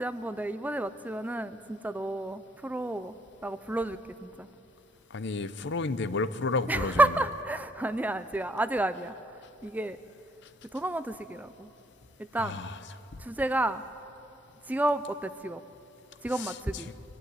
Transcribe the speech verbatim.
지난번에 이번에 맞추면은 진짜 너 프로라고 불러줄게 진짜. 아니 프로인데 뭘 프로라고 불러주는 거야? 아니야 아직 아직 아니야. 이게 토너먼트식이라고. 일단 아, 저... 주제가 직업 어때 직업? 직업 맞추기.